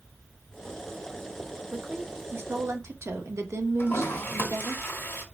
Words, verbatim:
Quickly he stole on tiptoe in the dim moonshine of the garden.